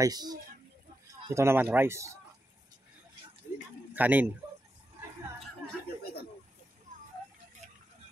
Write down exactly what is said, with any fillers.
Rice. Ito naman rice. Kanin.